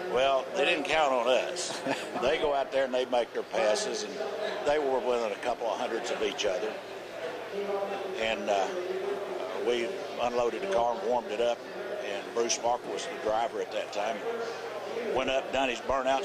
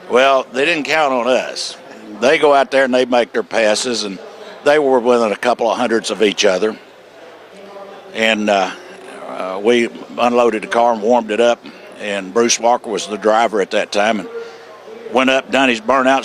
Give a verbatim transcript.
Well, they didn't count on us. They go out there and they make their passes, and they were within a couple of hundreds of each other. And uh, uh, we unloaded the car and warmed it up, and Bruce Walker was the driver at that time, and went up, done his burnout